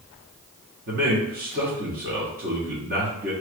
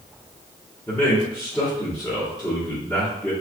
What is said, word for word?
The men stuffed themselves till they could not get